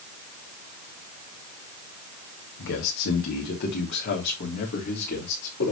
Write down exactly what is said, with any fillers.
Guests indeed at the Duke's house were never his guests, but